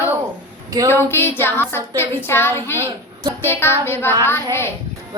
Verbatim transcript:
क्योंकि जहाँ सत्य विचार हैं, सत्य का व्यवहार है।